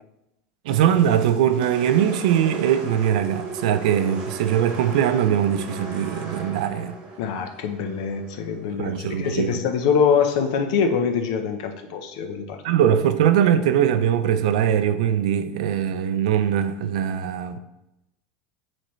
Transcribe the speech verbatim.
Sono andato con i miei amici e la mia ragazza che festeggiava il compleanno, abbiamo deciso di, di andare Ah, che bellezza, che a bellezza. E siete Giorgio. stati solo a Sant'Antioco o avete girato anche altri posti da quelle parti? Allora, fortunatamente noi abbiamo preso l'aereo, quindi eh, non la-